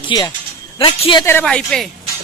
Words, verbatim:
रखी है रखी है तेरे भाई पे।